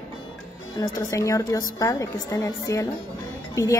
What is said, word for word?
a nuestro Señor Dios Padre que está en el cielo, pidiendo